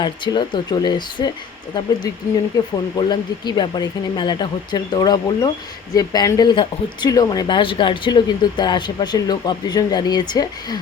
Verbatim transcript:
ছিল তো চলে এসছে। তারপরে দুই তিনজনকে ফোন করলাম যে কী ব্যাপার এখানে মেলাটা হচ্ছে না, তো ওরা বললো যে প্যান্ডেল হচ্ছিলো মানে বাঁশ গাড়ছিল কিন্তু তার আশেপাশের লোক অবজেকশন জানিয়েছে